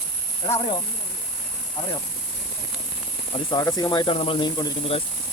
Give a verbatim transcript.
അതിസാഹസികമായിട്ടാണ് നമ്മൾ നീങ്ങിക്കൊണ്ടിരിക്കുന്നത്.